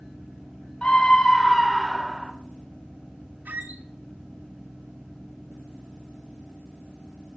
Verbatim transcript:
(no speech)